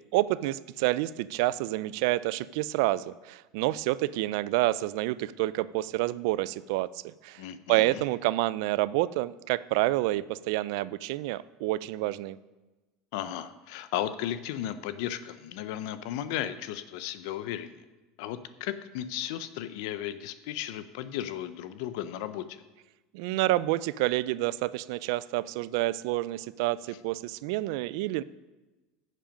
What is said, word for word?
Опытные специалисты часто замечают ошибки сразу, но все-таки иногда осознают их только после разбора ситуации. Мгм. Поэтому командная работа, как правило, и постоянное обучение очень важны. Ага. А вот коллективная поддержка, наверное, помогает чувствовать себя увереннее. А вот как медсестры и авиадиспетчеры поддерживают друг друга на работе? На работе коллеги достаточно часто обсуждают сложные ситуации после смены или